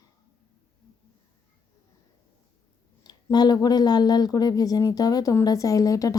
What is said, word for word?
ভালো করে লাল লাল করে ভেজে নিতে হবে। তোমরা চাইলে এটা